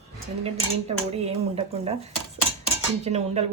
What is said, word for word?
ఎందుకంటే దీంట్లో కూడా ఏం ఉండకుండా చిన్న చిన్న ఉండలు